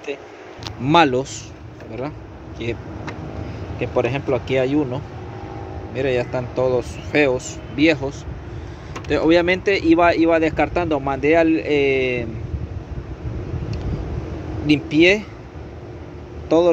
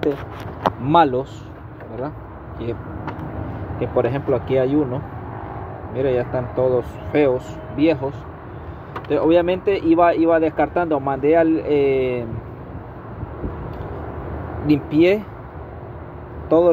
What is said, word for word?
malos, ¿verdad? Que, que por ejemplo aquí hay uno, mire, ya están todos feos, viejos. Entonces, obviamente iba, iba descartando, mandé al eh, limpié todo